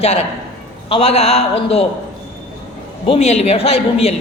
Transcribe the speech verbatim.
ವಿಚಾರಕ್ಕೆ. ಆವಾಗ ಒಂದು ಭೂಮಿಯಲ್ಲಿ, ವ್ಯವಸಾಯ ಭೂಮಿಯಲ್ಲಿ